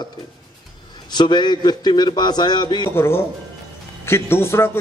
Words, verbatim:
सुबह एक व्यक्ति मेरे पास आया, अभी करो कि दूसरा